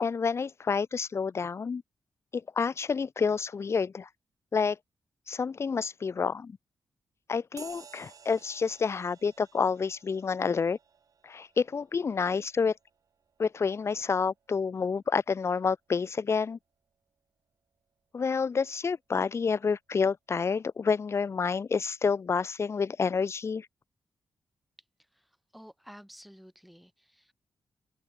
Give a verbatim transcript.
And when I try to slow down, it actually feels weird, like something must be wrong. I think it's just the habit of always being on alert. It will be nice to ret- retrain myself to move at a normal pace again. Well, does your body ever feel tired when your mind is still buzzing with energy? Oh, absolutely.